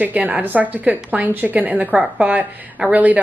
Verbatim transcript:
chicken. I just like to cook plain chicken in the crock pot. I really don't